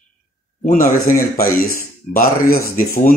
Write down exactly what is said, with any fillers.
Una vez en el país, Barrios difunde